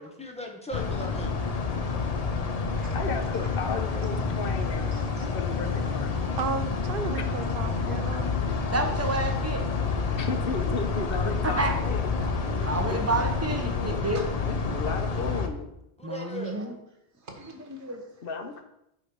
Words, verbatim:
When she was at the church, I mean. I got to all the plans for the birthday party. Um, turn the records off now. That was your ass kid. I always buy a kid, you get it. A lot of food. Mm-hmm. But I'm